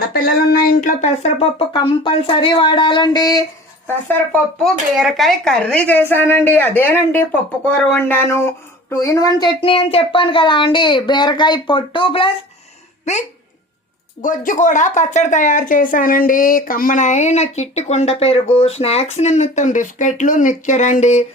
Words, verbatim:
పిల్లలు ఉన్న ఇంట్లో పెసరపప్పు కంపల్సరీ వాడాలండి. పెసరపప్పు బీరకాయ కర్రీ చేశానండి. అదేనండి పప్పు కూర వండాను. టూ ఇన్ వన్ చట్నీ అని చెప్పాను కదా అండి. బీరకాయ పొట్టు ప్లస్ విత్ గొజ్జు కూడా పచ్చడి తయారు చేశానండి. కమ్మనైన చిట్టి కుండ పెరుగు, స్నాక్స్ నిమిత్తం బిస్కెట్లు, మిక్చర్ అండి.